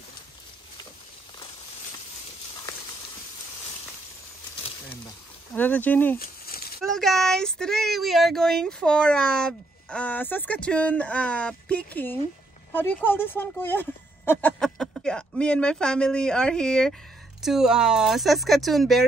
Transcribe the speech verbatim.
Hello guys, today we are going for uh, uh, Saskatoon uh, picking. How do you call this one, Kuya? Yeah, me and my family are here to uh, Saskatoon berry